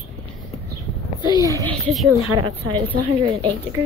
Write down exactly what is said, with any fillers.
So yeah guys, it's really hot outside. It's one hundred eight degrees.